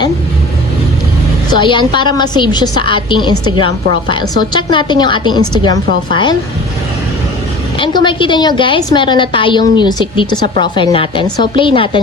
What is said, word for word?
So, ayan, para ma-save siya sa ating Instagram profile. So, check natin yung ating Instagram profile. And kung makikita nyo guys, meron na tayong music dito sa profile natin. So, play natin